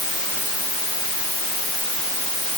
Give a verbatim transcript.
(no speech)